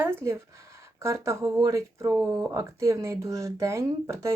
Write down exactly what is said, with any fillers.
жезлів. Карта говорить про активний дуже день, про те,